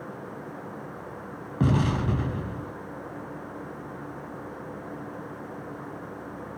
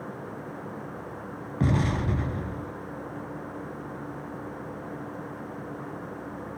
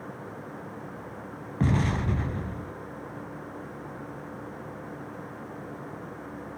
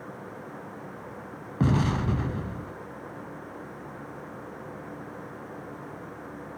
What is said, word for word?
(no speech)